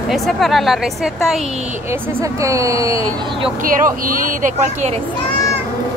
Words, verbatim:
Ese para la receta y ese es el que yo quiero. ¿Y de cuál quieres?